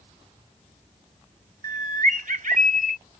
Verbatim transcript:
(no speech)